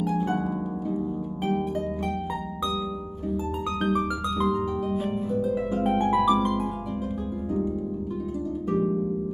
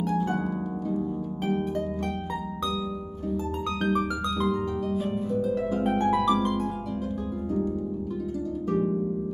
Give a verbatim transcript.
(no speech)